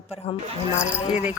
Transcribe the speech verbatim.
पर हम हिमालय ये देखो